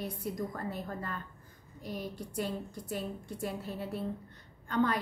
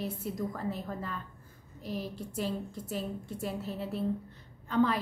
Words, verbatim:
si duk anei hona e kitchen kitchen kitchen theina ding ama